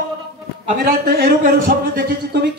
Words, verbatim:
আমি রাতে এরূপ এরূপ স্বপ্ন দেখেছি, তুমি